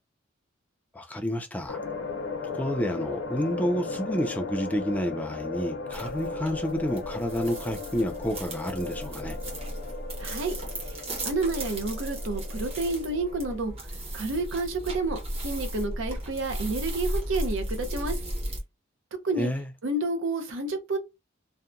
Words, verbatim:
わかりました。ところで、あの、運動後すぐに食事できない場合に、軽い間食でも体の回復には効果があるんでしょうかね。はい。バナナやヨーグルト、プロテインドリンクなど軽い間食でも筋肉の回復やエネルギー補給に役立ちます。特にえ運動後さんじゅっぷん